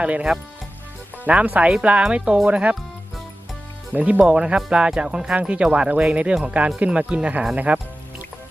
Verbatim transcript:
เลยนะครับน้ำใสปลาไม่โตนะครับเหมือนที่บอกนะครับปลาจะค่อนข้างที่จะหวาดระแวงในเรื่องของการขึ้นมากินอาหารนะครับ